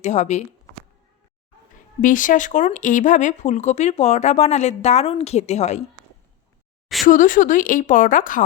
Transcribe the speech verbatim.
দিতে হবে। বিশ্বাস করুন এইভাবে ফুলকপির পরোটা বানালে দারুণ খেতে হয়। শুধু শুধুই এই পরোটা খাওয়া